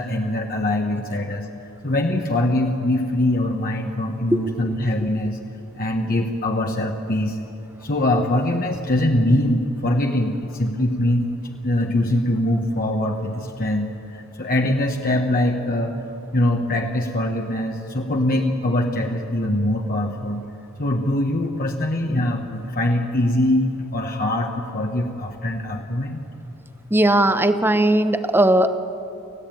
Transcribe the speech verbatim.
anger alive inside us. So when we forgive, we free our mind from emotional heaviness and give ourselves peace. So uh, forgiveness doesn't mean forgetting; it simply means uh, choosing to move forward with strength. So adding a step like uh, you know practice forgiveness, so could make our checklist even more powerful. So do you personally uh, find it easy or hard to forgive after an argument? Yeah, I find uh,